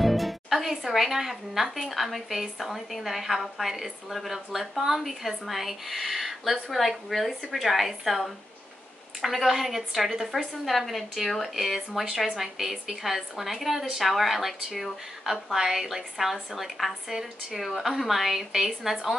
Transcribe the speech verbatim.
Okay, so right now I have nothing on my face. The only thing that I have applied is a little bit of lip balm because my lips were like really super dry. So I'm gonna go ahead and get started. The first thing that I'm gonna do is moisturize my face because when I get out of the shower I like to apply like salicylic acid to my face, and that's only